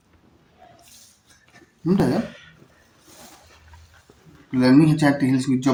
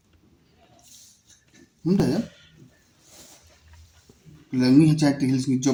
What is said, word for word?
Muda ya? Learning H R T Health with job